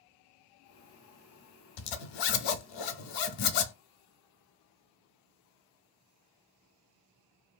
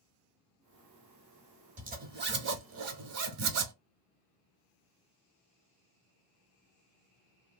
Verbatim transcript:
(no speech)